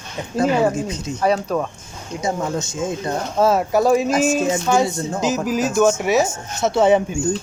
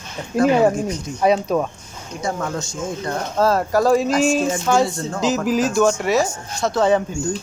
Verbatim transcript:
Ini ayam ini, ayam tua. Itu Malaysia, itu. Ah, kalau ini size dibeli dua tray, satu ayam free.